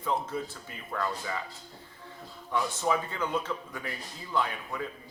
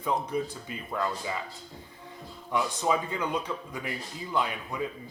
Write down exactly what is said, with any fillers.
felt good to be where I was at. Uh, so I began to look up the name Eli and what it